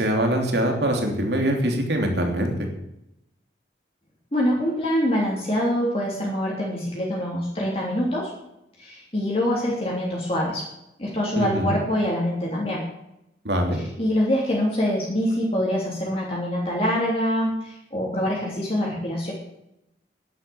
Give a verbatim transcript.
sea balanceada para sentirme bien física y mentalmente. Bueno, un plan balanceado puede ser moverte en bicicleta unos treinta minutos y luego hacer estiramientos suaves. Esto ayuda al Ujú. cuerpo y a la mente también. Vale. Y los días que no uses bici podrías hacer una caminata larga o probar ejercicios de respiración.